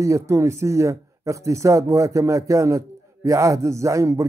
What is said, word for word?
التونسية اقتصادها كما كانت في عهد الزعيم